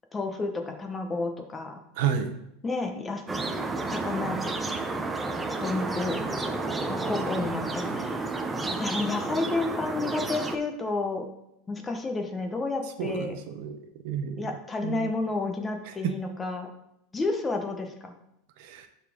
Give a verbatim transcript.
豆腐とか卵とか、はい。ね、や魚、お肉、ま、交互にやったり。いや、もう野菜全般苦手っていうと難しいですね。どうやっそうなんでて、すよね。えいや、足りないえ。ものを補っていいのか。ジュースはどうですか？